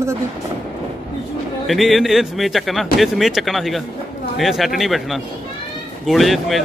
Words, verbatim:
नहीं, ये समेत चकना, ये समेत चकना सीगा, ये सैट नहीं बैठना गोले जे समेत।